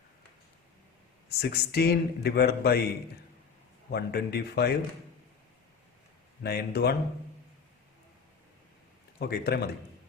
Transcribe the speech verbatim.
sixteen divided by one twenty-five, ninth one. Okay, ഇത്രയും മതി.